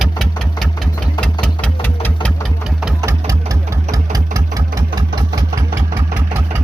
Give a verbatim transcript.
(no speech)